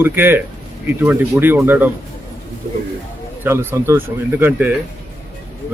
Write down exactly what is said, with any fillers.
ఊరికే ఇటువంటి గుడి ఉండడం చాలా సంతోషం. ఎందుకంటే